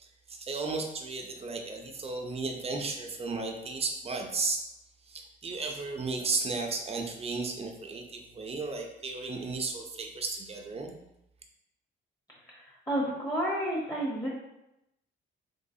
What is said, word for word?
I almost treat it like a little mini adventure for my taste buds. Do you ever make snacks and drinks in a creative way, like pairing unusual flavors together? Of course, I do.